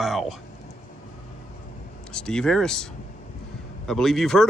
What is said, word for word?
Wow. Steve Harris. I believe you've heard of